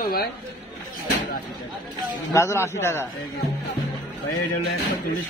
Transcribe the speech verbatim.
গাজর আশি টাকা ভাই, এটা হলো একশো তিরিশ